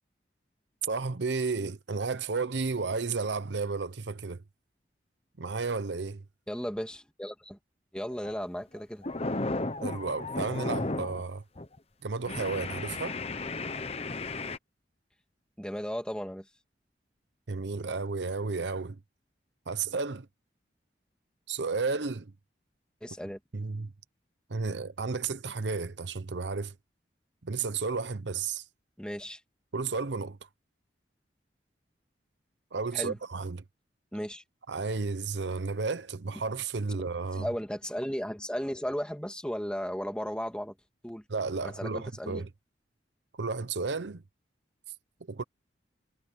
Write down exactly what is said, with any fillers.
صاحبي، انا قاعد فاضي وعايز العب لعبة لطيفة كده. معايا ولا ايه؟ يلا يا باشا، يلا نلعب. يلا نلعب معاك كده كده. حلو قوي، تعال نلعب. آه، جماد وحيوان، عارفها؟ جماد، اه طبعا عارف. جميل قوي قوي قوي. هسأل سؤال. اسأل يلا. مم، يعني عندك ست حاجات عشان تبقى عارف. بنسأل سؤال واحد بس. ماشي. كل سؤال بنقطة. اول سؤال حلو. يا معلم. ماشي. عايز آه، نبات بحرف ال بس آه، الأول أنت هتسألني هتسألني سؤال واحد بس ولا ولا بره بعضه على طول؟ لا لا، أنا كل أسألك وأنت واحد تسألني. سؤال. كل واحد سؤال. وكل